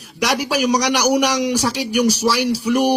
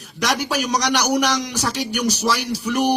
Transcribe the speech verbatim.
Dati pa yung mga naunang sakit, yung swine flu,